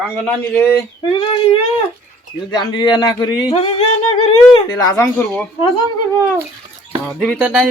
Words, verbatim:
কাঙ্গো নানি রে নানি রে যদি আমি বিয়ে না করি আমি বিয়ে না করি তাহলে আজাম করব আজাম করব দিবি তো নানি